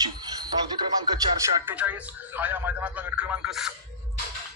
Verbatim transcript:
पावती क्रमांक चारशे अठ्ठेचाळीस हा या मैदानातला गट क्रमांक